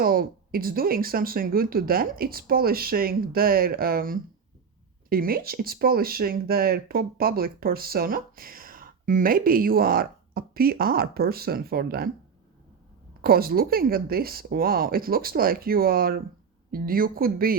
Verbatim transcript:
So it's doing something good to them. It's polishing their um, image. It's polishing their pu- public persona. Maybe you are a P R person for them. Because looking at this, wow, it looks like you are, you could be